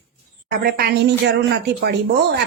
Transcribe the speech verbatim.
આપણે પાણીની જરૂર નથી પડી બહુ.